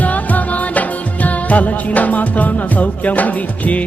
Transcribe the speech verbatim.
తలచిన మాత్రాన సౌఖ్యములిచ్చే